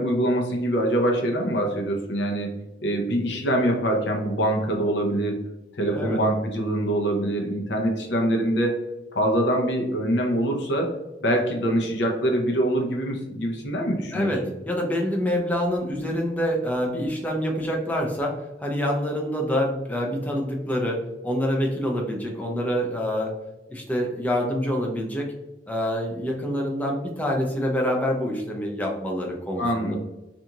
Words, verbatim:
Uygulaması gibi acaba şeyden mi bahsediyorsun? Yani, eee, bir işlem yaparken bu bankada olabilir, telefon Evet. bankacılığında olabilir, internet işlemlerinde fazladan bir önlem olursa belki danışacakları biri olur gibi mis gibisinden mi Evet düşünüyorsun? ya da belli meblağın üzerinde, eee, bir işlem yapacaklarsa, hani, yanlarında da, eee, bir tanıdıkları, onlara vekil olabilecek, onlara, aaa, işte, yardımcı olabilecek, aaa, yakınlarından bir tanesiyle beraber bu işlemi yapmaları konusunda. Anladım.